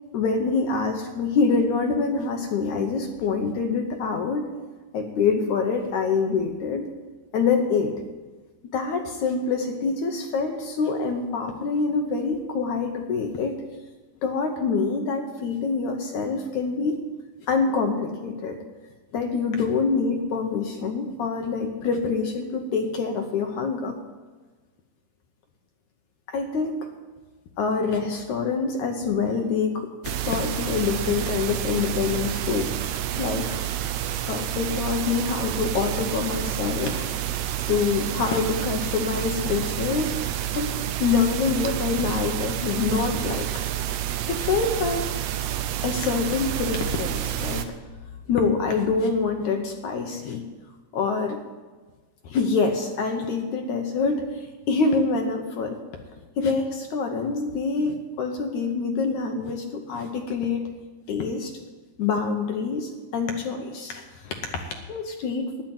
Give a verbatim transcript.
When he asked me, he did not even ask me. I just pointed it out. I paid for it. I waited and then ate. That simplicity just felt so empowering in a very quiet way. It taught me that feeding yourself can be uncomplicated, that you don't need permission or like preparation to take care of your hunger. I think uh, restaurants as well, they taught me a different kind of independence too. Like uh, it taught me how to order for myself, to how to customize dishes, learning what I like and did not like. It felt like a certain creativity. Like, no, I don't want it spicy. Or yes, I'll take the dessert even when I'm full. Restaurants, they also gave me the language to articulate taste, boundaries, and choice. Street